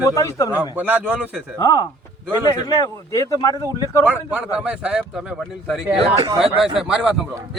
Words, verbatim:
બતાવીશ તમને ના જોવાનું છે સાહેબ હા એટલે એટલે એ તો મારે તો ઉલ્લેખ કરવો પડે પણ તમે સાહેબ તમે વડીલ તરીકે સાહેબ સાહેબ મારી વાત સાંભળો